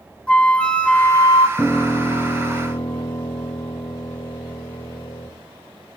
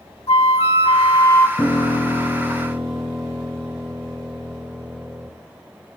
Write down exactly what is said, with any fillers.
(no speech)